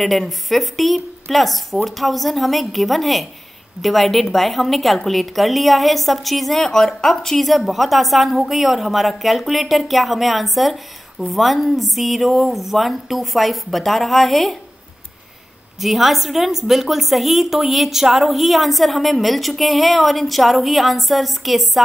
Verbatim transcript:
Hundred fifty plus four thousand हमें given है, divided by हमने कैलकुलेट कर लिया है सब चीज़ें, और अब चीज़ें बहुत आसान हो गई और हमारा कैलकुलेटर क्या हमें answer one zero one two five बता रहा है। जी हाँ स्टूडेंट्स, बिल्कुल सही। तो ये चारों ही आंसर हमें मिल चुके हैं और इन चारों ही आंसर्स के साथ